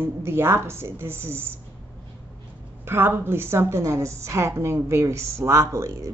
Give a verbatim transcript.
the opposite. This is probably something that is happening very sloppily,